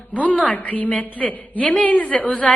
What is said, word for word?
Bunlar kıymetli. Yemeğinize özel